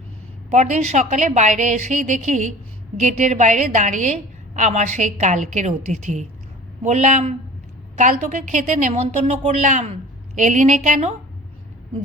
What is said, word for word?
পরদিন সকালে বাইরে এসেই দেখি গেটের বাইরে দাঁড়িয়ে আমার সেই কালকের অতিথি। বললাম, কাল তোকে খেতে নেমন্তন্ন করলাম, এলি নে কেন?